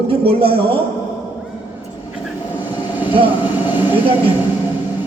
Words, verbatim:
뭔지 몰라요? 자, 회장님.